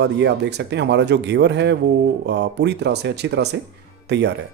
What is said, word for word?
बाद ये आप देख सकते हैं हमारा जो घेवर है वो पूरी तरह से अच्छी तरह से तैयार है।